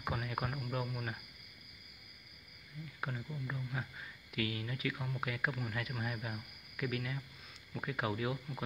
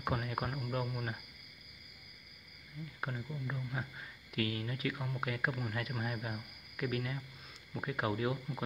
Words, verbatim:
con này con ôm đôm luôn nè. Con này cũng ôm đôm ha. Thì nó chỉ có một cái cấp nguồn hai chấm hai vào cái pin ép, một cái cầu diode, một con